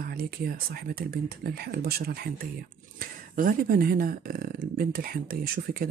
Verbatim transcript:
عليك يا صاحبة البنت البشرة الحنطية. غالبا هنا البنت الحنطية شوفي كده